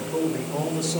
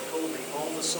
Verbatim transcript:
Holy, all the